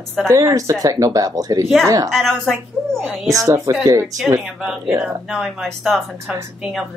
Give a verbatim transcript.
That There's I the to, technobabble hitting yeah, you. Yeah, and I was like, yeah, you the know, stuff these with guys Gates. were kidding with, about, you yeah. know, knowing my stuff in terms of being able to